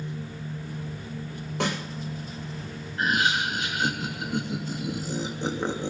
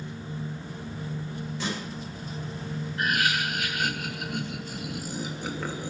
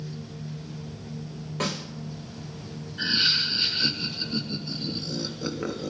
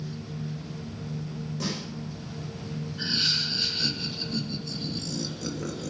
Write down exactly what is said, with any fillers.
(no speech)